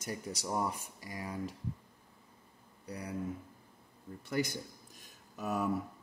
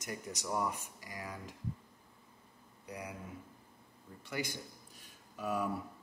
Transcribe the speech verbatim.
take this off and then replace it. Um,